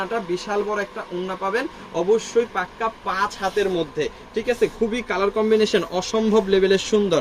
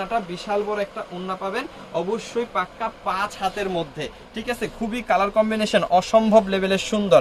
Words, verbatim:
বিশাল বড় একটা ওড়না পাবেন, অবশ্যই পাক্কা পাঁচ হাতের মধ্যে, ঠিক আছে। খুবই কালার কম্বিনেশন অসম্ভব লেভেলের সুন্দর।